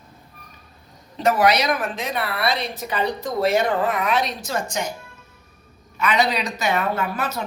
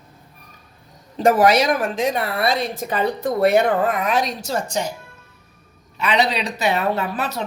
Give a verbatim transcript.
இந்த உயரம் வந்து நான் ஆறு இன்ச்சு கழுத்து உயரம் ஆறு இன்ச்சு வச்சேன், அளவு எடுத்தேன். அவங்க அம்மா சொன்ன